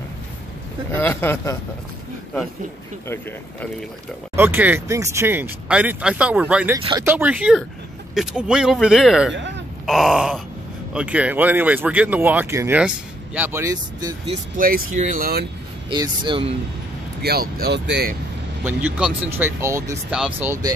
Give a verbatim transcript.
okay, okay, I didn't even like that one. Okay, things changed. I didn't. I thought we're right next. I thought we're here. It's way over there. Yeah. Oh, okay. Well, anyways, we're getting the walk in. Yes. Yeah, but it's this, this place here in León is um, yeah, all the when you concentrate all the stuffs, all the